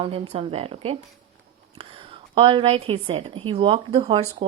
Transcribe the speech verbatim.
found him somewhere. Okay. All right, he said. He walked the horse